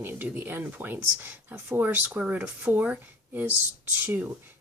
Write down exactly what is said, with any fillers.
need to do the endpoints. That four square root of four is two.